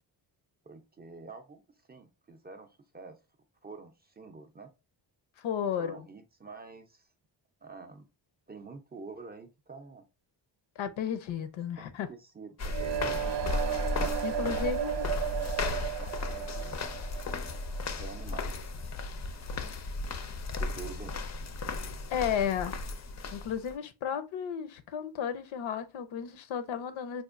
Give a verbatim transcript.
Porque alguns, sim, fizeram sucesso, foram singles, né? Foram Foram. hits, mas ah, tem muito ouro aí que tá Tá perdido, né? esquecido, tá perdido. Inclusive, É animal. Futuro vem. é. Inclusive os próprios cantores de rock, alguns estão até mandando